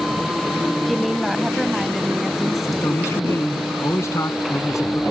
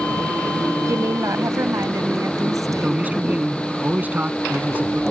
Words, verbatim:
You mean not have reminded me of him? Don't Mister Bean always talked like he's a